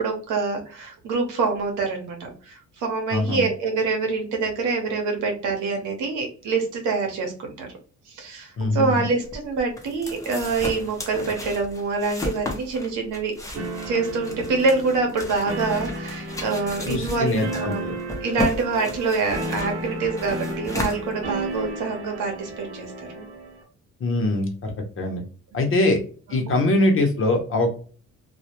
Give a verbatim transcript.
అప్పుడొక group form అవుతారనమాట. Form అయ్యి ఆహా! ఎ ఎవరెవరి ఇంటి దగ్గర ఎవరెవరు పెట్టాలి అనేది లిస్ట్ తయారు చేసుకుంటారు. సో, హుహు. ఆ లిస్ట్‌ని బట్టి ఆహ్, ఈ మొక్కలు పెట్టడము అలాంటివన్నీ చిన్న చిన్నవి చేస్తూ ఉంటే పిల్లలు గూడా అప్పుడు బాగా ఆహ్, చూసి ఇన్వాల్వ్ ఆహ్, నేర్చుకుంటారు. ఇలాంటి వాటిలో యా యాక్టివిటీస్ కాబట్టి వాళ్ళు కూడా బాగా ఉత్సాహంగా పార్టిసిపేట్ చేస్తారు. హ్మ్. కరెక్టే అండి. అయితే ఈ కమ్యూనిటీస్‌లో ఆహ్